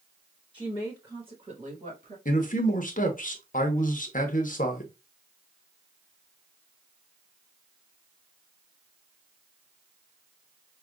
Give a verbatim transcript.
She made consequently what prep- In a few more steps, I was at his side.